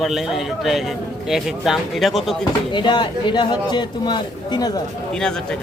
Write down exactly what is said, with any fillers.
এক এক দাম এটা কত কিনছি? এটা এটা হচ্ছে তোমার তিন হাজার তিন হাজার টাকা।